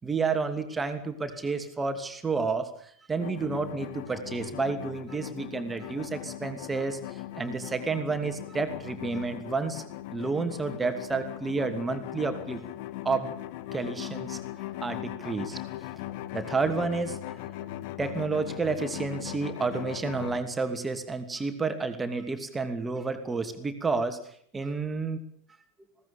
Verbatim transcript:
we are only trying to purchase for show off, then we do not need to purchase. By doing this, we can reduce expenses. And the second one is debt repayment. Once loans or debts are cleared, monthly obli- obligations are decreased. The third one is technological efficiency, automation, online services, and cheaper alternatives can lower cost, because in